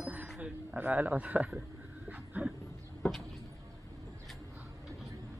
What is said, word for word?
Akala ko sarado.